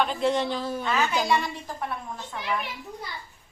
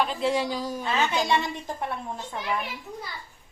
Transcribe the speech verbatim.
Bakit ganyan yung... Ah, kailangan dito pa lang muna sa one.